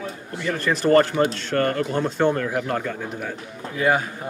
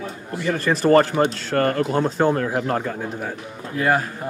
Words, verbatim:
Have you had a chance to watch much uh, Oklahoma film, or have not gotten into that? Yeah,